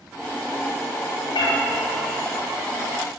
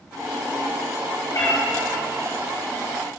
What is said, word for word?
(no speech)